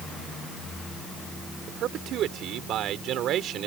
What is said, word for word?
Perpetuity by generation